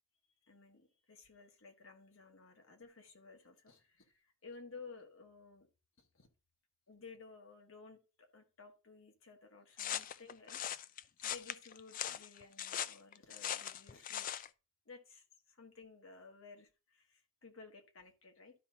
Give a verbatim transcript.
I mean, festivals like Ramzan or other festivals also. Even though uh, they do, don't uh, talk to each other or something else, they distribute biryani or uh, they give sweets. That's something uh, where people get connected, right?